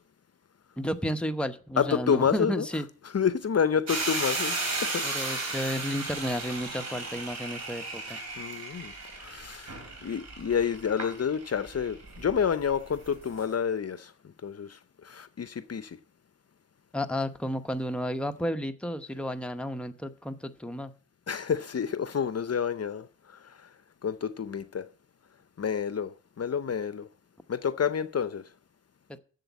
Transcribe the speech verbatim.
Yo pienso igual, o A sea, no, totumazos, ¿no? sí, Se me dañó a totumazos. pero es que el internet hace mucha falta y más en esta época. Y, y ahí hablas de ducharse. Yo me he bañado con totumala de días. Entonces, easy peasy. Ah, ah, como cuando uno iba a pueblitos y lo bañaban a uno en to- con totuma. Sí, como uno se ha bañado con totumita. Melo, melo, melo. Me toca a mí entonces.